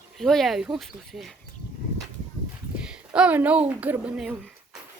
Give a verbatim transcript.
જોઈ આવી શું શું છે. હવે નવું ઘર બને એવું